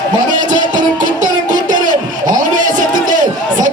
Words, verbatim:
മനോജേട്ടനും കുട്ടനും കൂട്ടരും ആവേശത്തിന്റെ